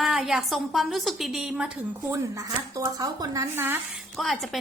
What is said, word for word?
อยากส่งความรู้สึกดีๆมาถึงคุณนะคะตัวเขาคนนั้นนะก็อาจจะเป็น